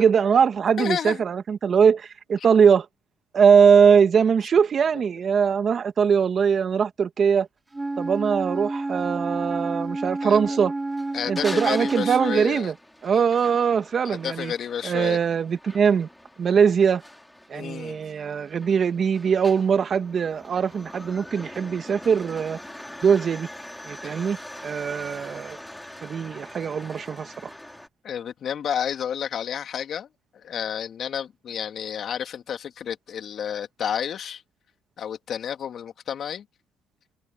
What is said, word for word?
كده انا اعرف حد بيسافر، عارف انت اللي هو ايه، ايطاليا، آه زي ما بنشوف يعني، آه انا راح ايطاليا والله، انا راح تركيا، طب انا اروح آه مش عارف فرنسا. انت أهدافي بتروح اماكن غريبة فعلا شوية. غريبه. اه اه آه، فعلا أهدافي يعني. غريبة شوية. آه فيتنام، ماليزيا، يعني مم. آه، دي دي دي اول مره حد اعرف ان حد ممكن يحب يسافر آه، دول زي دي، يعني فاهمني. آه فدي حاجه اول مره اشوفها الصراحه. آه، فيتنام بقى عايز أقول لك عليها حاجة. آه، إن أنا يعني عارف أنت فكرة التعايش أو التناغم المجتمعي.